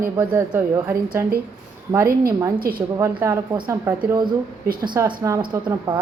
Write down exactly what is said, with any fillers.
నిబద్ధతతో వ్యవహరించండి. మరిన్ని మంచి శుభ ఫలితాల కోసం ప్రతిరోజు విష్ణు సహస్రనామ స్తోత్రం